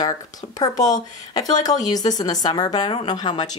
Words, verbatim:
dark purple. I feel like I'll use this in the summer, but I don't know how much